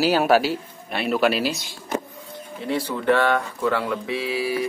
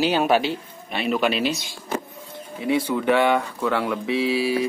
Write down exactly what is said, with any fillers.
Ini yang tadi, yang indukan ini, ini sudah kurang lebih